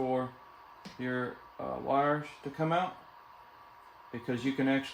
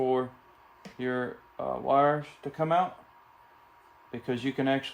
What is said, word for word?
for your uh, wires to come out, because you can actually